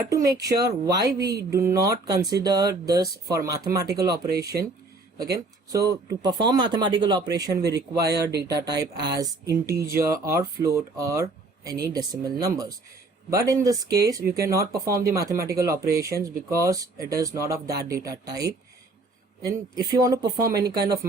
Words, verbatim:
To make sure why we do not consider this for mathematical operation, okay, so to perform mathematical operation we require data type as integer or float or any decimal numbers. But in this case you cannot perform the mathematical operations because it is not of that data type. And if you want to perform any kind of